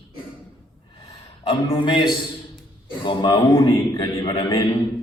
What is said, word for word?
Amb només com a únic alliberament